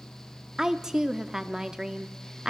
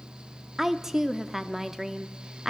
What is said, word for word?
I too have had my dream.